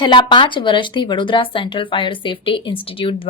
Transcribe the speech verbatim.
છેલ્લા પાંચ વર્ષથી Vadodara central fire safety institute દ્વારા